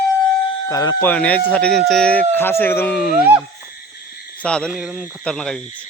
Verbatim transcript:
कारण पळण्यासाठी त्यांचे खास एकदम साधन एकदम खतरनाक आहे त्यांचं.